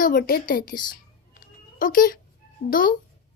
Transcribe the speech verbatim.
बटे तैंतीस। ओके, दो